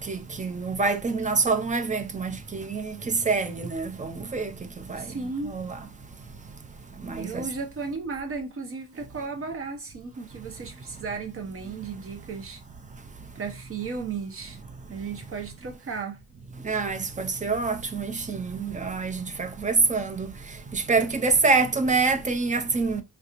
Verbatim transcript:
que, que não vai terminar só num evento, mas que, que segue, né? Vamos ver o que, que vai Sim. rolar. Mas eu essa... já tô animada, inclusive, para colaborar, assim, com o que vocês precisarem também de dicas para filmes. A gente pode trocar. Ah, isso pode ser ótimo, enfim. Ah, a gente vai conversando. Espero que dê certo, né? Tem, assim...